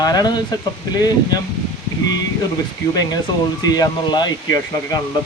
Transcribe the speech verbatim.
ആരാണ് സത്യത്തിൽ ഞാൻ ഈ റുബിക്സ് ക്യൂബ് എങ്ങനെ സോൾവ് ചെയ്യാന്നുള്ള ഇക്വേഷനൊക്കെ കണ്ട